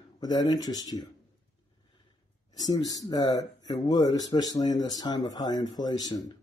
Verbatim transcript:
Would that interest you? It seems that it would, especially in this time of high inflation.